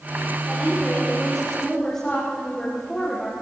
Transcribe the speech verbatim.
At any rate, it makes us move or stop when we work before remark